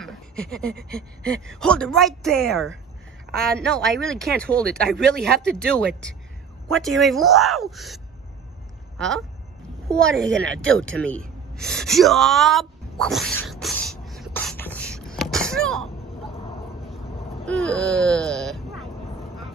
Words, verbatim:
Hold it right there. Uh, no, I really can't hold it. I really have to do it. What do you mean? Whoa! Huh? What are you gonna do to me? Stop! Uh.